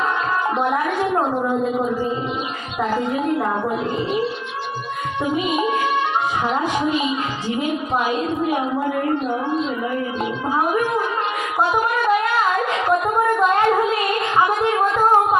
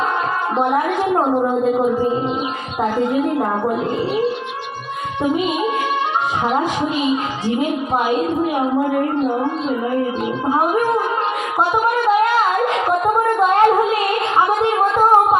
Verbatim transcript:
বলার জন্য অনুরোধ করবে, তাতে যদি না বলে তুমি সরাসরি জীবের পায়ে ধরে আমার এই নাম জেলায় দিও। ভাবো কত বড় দয়াল, কত বড় দয়াল হলে আমাদের মতো